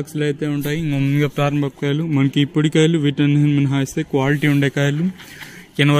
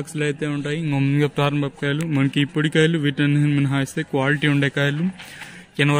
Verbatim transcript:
బాక్సులు అయితే ఉంటాయి. ఇంకా ప్రారంభ కాయలు మనకి పొడి కాయలు వీటిని మినహాయిస్తే క్వాలిటీ ఉండే కాయలు ఎనభై